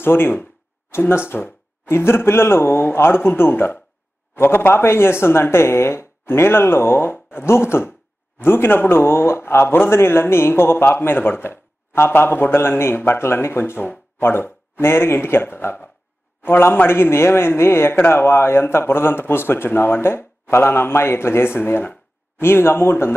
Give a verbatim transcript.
Story ఉంది, చిన్న story. ఇద్దరు పిల్లలు ఆడుకుంటూ ఉంటారు. ఒక పాప ఏం చేస్తుందంటే నీళ్ళల్లో దూకుతుంది. దూకినప్పుడు ఆ బురద నీళ్ళన్నీ ఇంకొక పాప మీద పడతాయి. ఆ పాప గుడ్డలన్నీ బట్టలన్నీ కొంచెం పడవు. నేరుగా ఇంటికి వెళ్తుంది. ఆ పాప వాళ్ళ అమ్మ అడిగింది, ఏమైంది, ఎక్కడ ఎంత బురదంతా పూసుకొచ్చున్నావు అంటే, ఫలానా అమ్మాయి ఇట్లా చేసింది అని. ఈమె గమ్ముకుంటుందా?